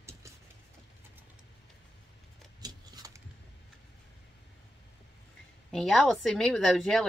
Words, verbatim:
And y'all will see me with those yellow